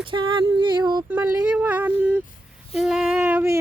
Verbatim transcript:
ฉันยิบมะลิวันและ